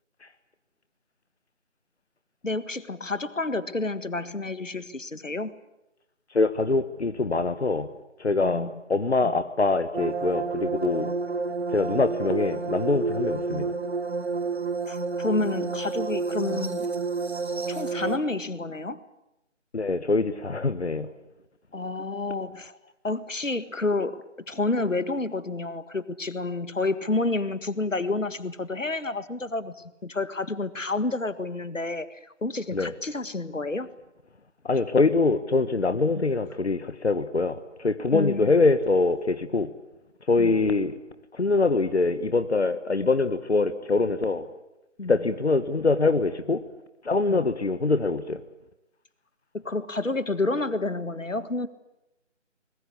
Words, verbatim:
네, 혹시 그럼 가족 관계 어떻게 되는지 말씀해 주실 수 있으세요? 저희가 가족이 좀 많아서 저희가 엄마, 아빠 이렇게 있고요. 그리고 제가 누나 두 명에 남동생 한 명 있습니다. 그러면은 가족이 그럼 총 사 남매이신 거네요? 네, 저희 집 사남매예요. 아, 아, 혹시 그 저는 외동이거든요. 그리고 지금 저희 부모님은 두 분 다 이혼하시고 저도 해외 나가서 혼자 살고 있어요. 저희 가족은 다 혼자 살고 있는데 혹시 지금 네. 같이 사시는 거예요? 아니요, 저희도 저는 지금 남동생이랑 둘이 같이 살고 있고요. 저희 부모님도 음, 해외에서 계시고 저희 큰 누나도 이제 이번 달, 아, 이번 연도 구월에 결혼해서 일단 음. 지금 혼자, 혼자 살고 계시고 작은 누나도 지금 혼자 살고 있어요. 그럼 가족이 더 늘어나게 되는 거네요. 그냥